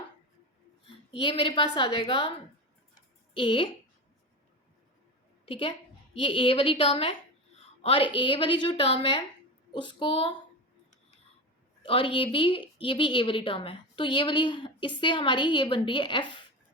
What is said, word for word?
ये मेरे पास आ जाएगा ए, ठीक है, ये ए वाली टर्म है, और ए वाली जो टर्म है उसको, और ये भी ये भी ए वाली टर्म है, तो ये वाली इससे हमारी ये बन रही है एफ